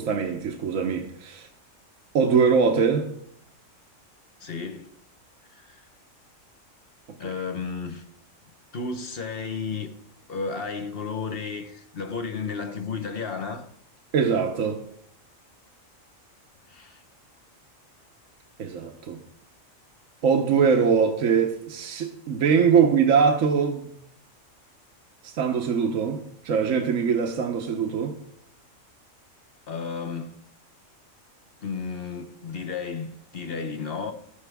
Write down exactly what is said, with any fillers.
spostamenti, scusami. Ho due ruote? Sì. Um, tu sei, uh, hai i colori, lavori nella T V italiana? Esatto, esatto. Ho due ruote. S- vengo guidato stando seduto? Cioè la gente mi guida stando seduto? Um, mm, direi, direi di no.